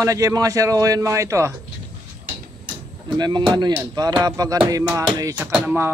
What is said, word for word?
Na dyan mga sero yun mga ito ah. May mga ano yan para pag ano yung mga ano isa ka na mga